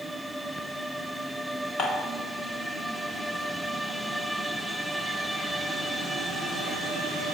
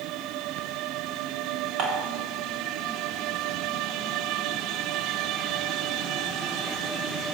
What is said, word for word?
(no speech)